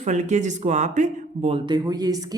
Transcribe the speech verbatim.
फल के जिसको आप बोलते हो, ये इसकी